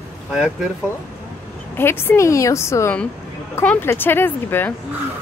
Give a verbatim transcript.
Ayakları falan? Hepsini yiyorsun. Komple çerez gibi.